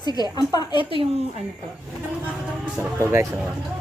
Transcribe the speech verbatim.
Sige, ang pang, ito yung ano ko. Sarap to guys. Oh.